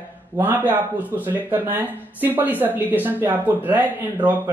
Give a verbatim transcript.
वहां पे आपको उसको सिलेक्ट करना है। सिंपल इस एप्लीकेशन पे आपको ड्रैग एंड ड्रॉप